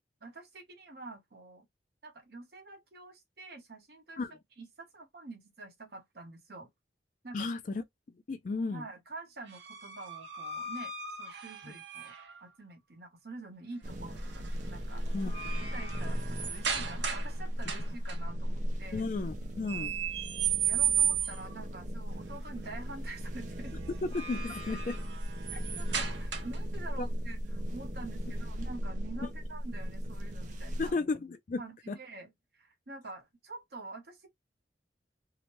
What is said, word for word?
私的には、こう、なんか寄せ書きをして、写真と一緒に一冊の本に実はしたかったんですよ。なんか、ああ、それ、いいうん。はい、感謝の言葉をこうね、そう一人一人こう集めて、なんかそれぞれのいいところとか、なんかうん。伝えたらちょっと嬉しいな、私だったら嬉しいかなと思って、うん。うん。やろうと思ったら、なんかすごい弟に大反対されて、ですね。なんか、なんでだろうって思ったんですけど、なんか苦手なんだよね、そういうのみたいな感じで、なんかちょっと私